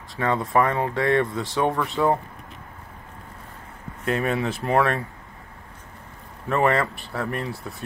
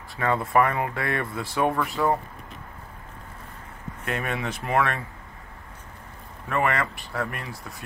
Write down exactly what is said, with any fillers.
It's now the final day of the Silversill. Came in this morning. No amps. That means the